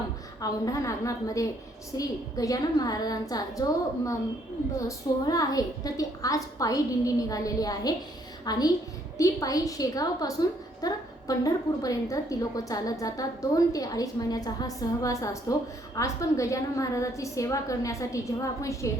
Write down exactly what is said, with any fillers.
औंढा नागनाथमध्ये श्री गजानन महाराजांचा जो सोहळा आहे तर ती आज पायी दिंडी निघालेली आहे आणि ती पायी शेगावपासून तर पंढरपूरपर्यंत ती लोक चालत जातात. दोन ते अडीच महिन्याचा हा सहवास असतो. आज पण गजानन महाराजाची सेवा करण्यासाठी जेव्हा आपण शेगाव